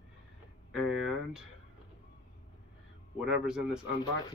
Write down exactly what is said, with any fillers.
And whatever's in this unboxing